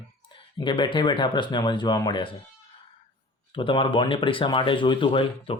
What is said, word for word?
કે બેઠે બેઠા પ્રશ્ન એમાં જોવા મળ્યા છે. તો તમારું બોર્ડની પરીક્ષા માટે જોઈતું હોય તો